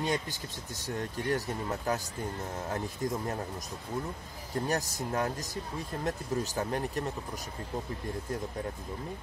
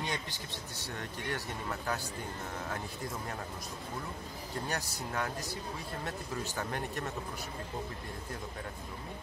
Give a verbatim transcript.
Μια επίσκεψη της κυρίας Γεννηματά στην ανοιχτή δομή Αναγνωστοπούλου και μια συνάντηση που είχε με την προϊσταμένη και με το προσωπικό που υπηρετεί εδώ πέρα τη δομή